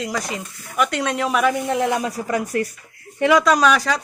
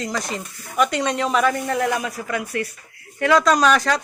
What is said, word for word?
machine. O tingnan nyo, maraming nalalaman si Francis. Hello Tama, shout